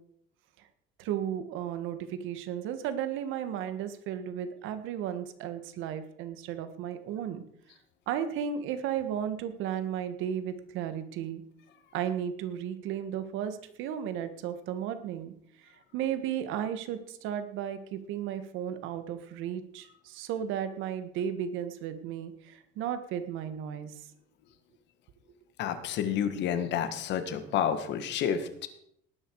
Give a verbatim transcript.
through uh, notifications, and suddenly my mind is filled with everyone else's life instead of my own. I think if I want to plan my day with clarity, I need to reclaim the first few minutes of the morning. Maybe I should start by keeping my phone out of reach so that my day begins with me, not with my noise. Absolutely, and that's such a powerful shift.